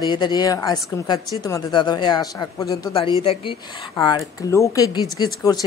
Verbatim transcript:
দাঁড়িয়ে দাঁড়িয়ে আইসক্রিম খাচ্ছি, তোমাদের দাদা ভাই আস আগ পর্যন্ত দাঁড়িয়ে থাকি আর লোকে গিজ গিজ করছে।